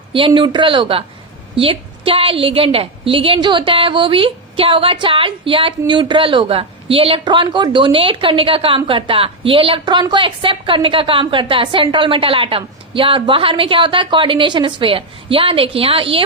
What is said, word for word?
या न्यूट्रल होगा। ये क्या है, लिगेंड है। लिगेंड जो होता है वो भी क्या होगा, चार्ज या न्यूट्रल होगा। ये इलेक्ट्रॉन को डोनेट करने का काम करता है, ये इलेक्ट्रॉन को एक्सेप्ट करने का काम करता है सेंट्रल मेटल एटम। या बाहर में क्या होता है, कोऑर्डिनेशन स्फीयर। यहाँ देखिए, यहाँ ये